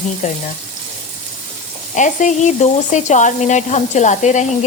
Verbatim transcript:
नहीं करना। ऐसे ही दो से चार मिनट हम चलाते रहेंगे।